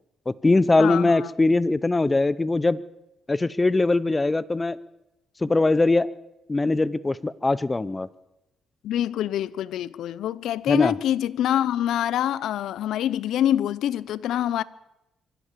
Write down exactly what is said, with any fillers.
और तीन साल में हाँ मैं हाँ। एक्सपीरियंस इतना हो जाएगा कि वो जब एसोसिएट लेवल पे जाएगा तो मैं सुपरवाइजर या मैनेजर की पोस्ट पे आ चुका हूँ। बिल्कुल बिल्कुल बिल्कुल, वो कहते है हैं ना ना। कि जितना हमारा अ, हमारी डिग्रियां नहीं बोलती, जो तो उतना हमारा